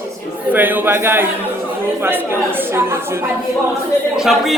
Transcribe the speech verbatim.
Fè yon bagay nouveau parce que c'est le Dieu.